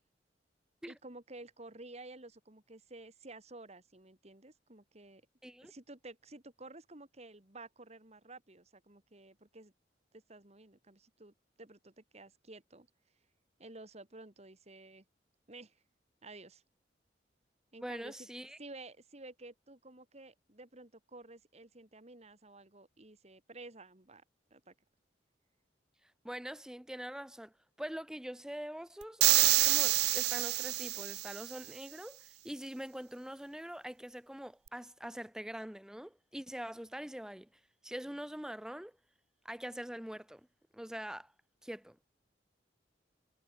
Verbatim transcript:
Y como que él corría y el oso como que se, se azora, ¿sí me entiendes? Como que Sí. si tú te, si tú corres, como que él va a correr más rápido, o sea, como que porque es- te estás moviendo. En cambio, si tú de pronto te quedas quieto, el oso de pronto dice, me, adiós. En Bueno, cambio, si, sí, si ve, si ve que tú como que de pronto corres, él siente amenaza o algo y se presa, va, te ataca. bueno, sí, tiene razón. Pues lo que yo sé de osos es como están los tres tipos, está el oso negro y si me encuentro un oso negro hay que hacer como has- hacerte grande, ¿no? Y se va a asustar y se va a ir. Si es un oso marrón, hay que hacerse el muerto, o sea, quieto.